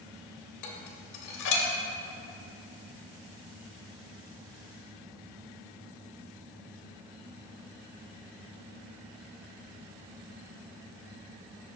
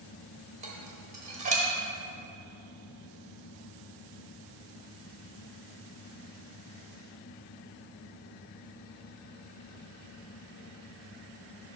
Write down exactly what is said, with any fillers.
(no speech)